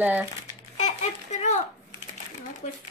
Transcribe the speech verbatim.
Eh, eh, però... No, questo...